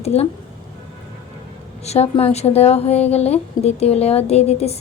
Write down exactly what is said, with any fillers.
দিলাম। সব মাংস দেওয়া হয়ে গেলে দ্বিতীয় লেয়ার দিয়ে দিতেছি।